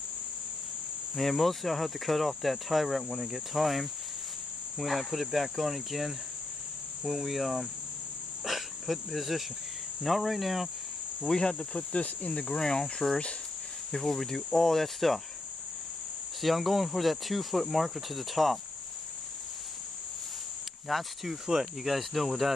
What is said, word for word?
And mostly I'll have to cut off that tie wrap when I get time. When I put it back on again, when we um put position. Not right now. We have to put this in the ground first before we do all that stuff. See, I'm going for that two foot marker to the top. That's two foot. You guys know what that is.